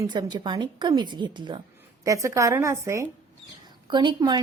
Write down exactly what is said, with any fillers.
तीन चमचे पाणी कमीच घेतलं. त्याचं कारण असं आहे, कणिक मळण्यासाठी